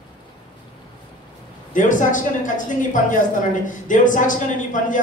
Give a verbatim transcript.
దేవుడి సాక్షిగా నేను ఖచ్చితంగా ఈ పని చేస్తానండి, దేవుడి సాక్షిగా నేను ఈ పని